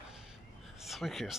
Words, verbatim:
It's like it's